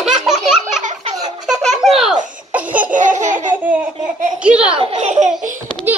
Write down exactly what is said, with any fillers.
No! Get out!